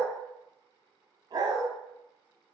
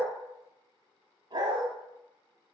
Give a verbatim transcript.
(no speech)